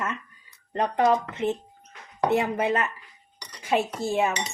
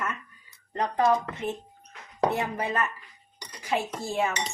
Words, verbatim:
ค่ะแล้วก็พริกเตรียมไว้ละไข่เจียว